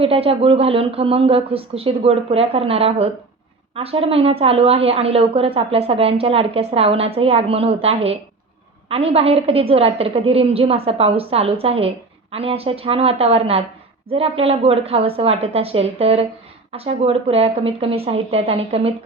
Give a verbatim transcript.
पिठाच्या गुळ घालून खमंग खुसखुशीत गोड पुऱ्या करणार आहोत. आषाढ महिना चालू आहे आणि लवकरच आपल्या सगळ्यांच्या लाडक्या श्रावणाचंही आगमन होत आहे आणि बाहेर कधी जोरात तर कधी रिमझिम असा पाऊस चालूच आहे. आणि अशा छान वातावरणात जर आपल्याला गोड खावंसं वाटत असेल तर अशा गोड पुऱ्या कमीत कमी साहित्यात आणि कमीत